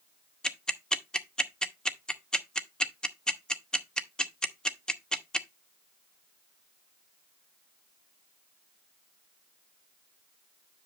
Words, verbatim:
(no speech)